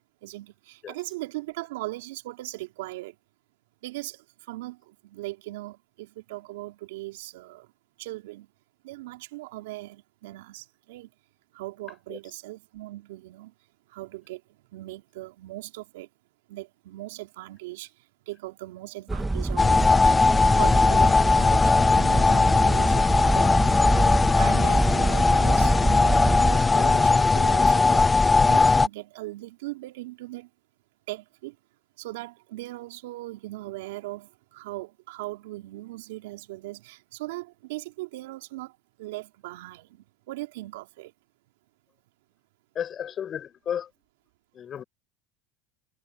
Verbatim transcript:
isn't it? Yeah. And there's a little bit of knowledge is what is required, because from a, like, you know, if we talk about today's uh, children, they're much more aware than us, right? How to operate a Yes. cell phone, to, you know, how to get make the most of it, like most advantage, take out the most advantage out of it, or to, you know, use it for advantages. So knowledge is what is required, and they can get a little bit into that tech field, so that they're also, you know, aware of how how to use it, as well as, so that basically they are also not left behind. What do you think of it? Yes, absolutely. Because you know